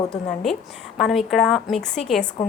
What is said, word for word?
అవుతుందండి. మనం ఇక్కడ మిక్సీకి వేసుకుంటే